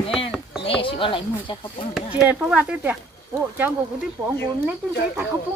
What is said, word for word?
nè nè chỉ có lấy mười cho không bông. Chuyện phô ba tiếp tiếp. Ủa cho cô cũng tiếp bông cô nè cũng thấy ta không